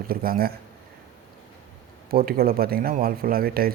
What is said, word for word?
கொடுத்துருக்காங்க. போர்ட்டிகோவில் பார்த்தீங்கன்னா வால் ஃபுல்லாகவே டைல்ஸ்